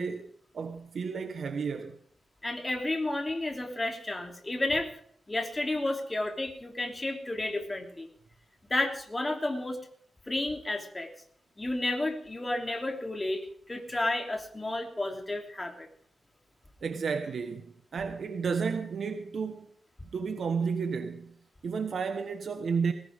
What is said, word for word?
uh, feel like heavier. And every morning is a fresh chance. Even if yesterday was chaotic, you can shape today differently. That's one of the most freeing aspects. You never you are never too late to try a small positive habit. Exactly. And it doesn't need to to be complicated. Even five minutes of intention